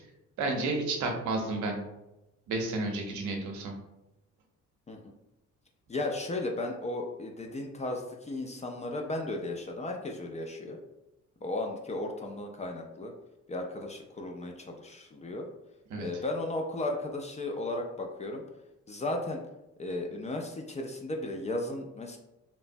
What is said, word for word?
Bence hiç takmazdım ben beş sene önceki Cüneyt olsam. Hı hı. Ya şöyle, ben o dediğin tarzdaki insanlara, ben de öyle yaşadım. Herkes öyle yaşıyor. O andaki ortamdan kaynaklı bir arkadaşlık kurulmaya çalışılıyor. Ee, Evet. Ben ona okul arkadaşı olarak bakıyorum. Zaten e, üniversite içerisinde bile yazın mesela